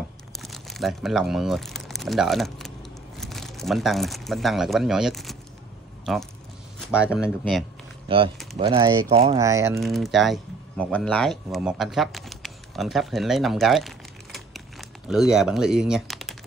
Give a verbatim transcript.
Đây bánh lòng mọi người, bánh đỡ nè, còn bánh tăng nè, bánh tăng là cái bánh nhỏ nhất đó, ba trăm năm mươi ngàn. Rồi bữa nay có hai anh trai, một anh lái và một anh khách. Anh khách thì lấy năm cái, lưỡi gà bản Lệ Yên nha.